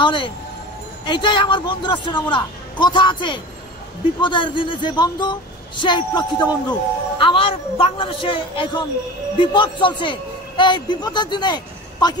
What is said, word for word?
তাহলে এইটাই আমার বন্ধু রাষ্ট্র নমুনা। কথা আছে, বিপদের দিনে যে বন্ধু সেই প্রকৃত বন্ধু। আমার বাংলাদেশে এখন বিপদ চলছে, এই বিপদের দিনে পাকিস্তান